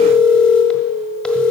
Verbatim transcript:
(no speech)